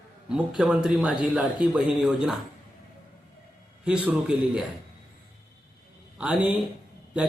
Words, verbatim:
मुख्यमंत्री माझी लाडकी बहीण योजना ही सुरू केलेली आहे आणि